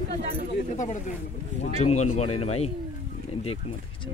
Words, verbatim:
जुम गर्नु पर्दैन भाइ, दिएको मात्रै छ।